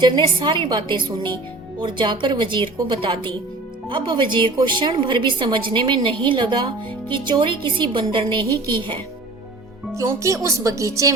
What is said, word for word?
जर ने सारी बातें सुनी और जाकर वजीर को बता दी। अब वजीर को क्षण भर भी समझने में नहीं लगा कि चोरी किसी बंदर ने ही की है, क्योंकि उस बगीचे